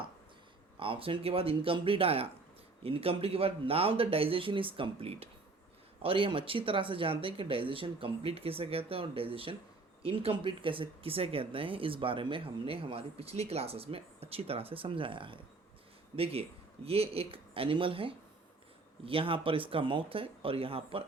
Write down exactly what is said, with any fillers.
Option के बाद incomplete आया, इनकम्प्लीट के बाद now the digestion is complete. और ये हम अच्छी तरह से जानते हैं कि डाइजेशन कंप्लीट किसे कहते हैं और डाइजेशन इनकम्प्लीट कैसे किसे कहते हैं। इस बारे में हमने हमारी पिछली क्लासेस में अच्छी तरह से समझाया है। देखिए ये एक एनिमल है, यहाँ पर इसका माउथ है और यहाँ पर